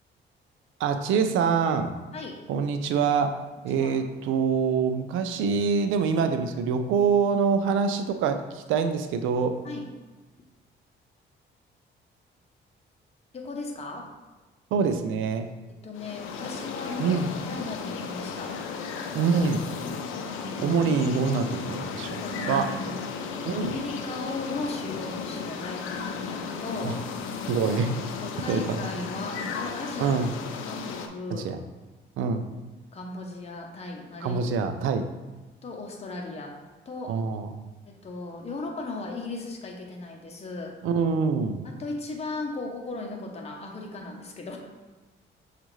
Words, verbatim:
あ、ちえさん、はい。こんにちは。えっと、昔でも今でもいいですけど、旅行の話とか聞きたいんですけど、はい。旅行ですか？そうですね。えっとね、私はね、タうん、イに行きました。うん。主にどんなところでしょうか。主にアメうん。リカを欧州をして回ったのと、すごい。あと海外は、あとアジアかな。うん。韓アジア。国、うん。カンボジア、タイ、マレーシカンボジア、タイ。あアとオーストラリアと、あ。えっと、ヨーロッパの方はイギリスしか行けてないんです。うん。あと一番こう心に残ったのはアフリカなんですけど。